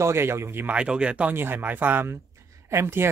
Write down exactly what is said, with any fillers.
多嘅又容易買到嘅，當然係買翻 M T S